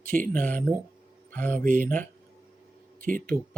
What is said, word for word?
ชินานุภาเวนะชิตุ